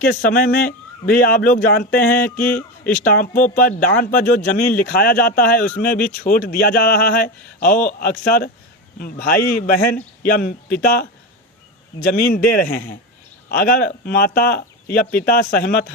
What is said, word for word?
के समय में भी आप लोग जानते हैं कि स्टाम्पों पर दान पर जो ज़मीन लिखाया जाता है उसमें भी छूट दिया जा रहा है और अक्सर भाई बहन या पिता ज़मीन दे रहे हैं। अगर माता या पिता सहमत